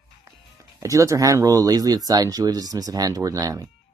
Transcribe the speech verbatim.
As she lets her hand roll lazily aside and she waves a dismissive hand towards Naomi.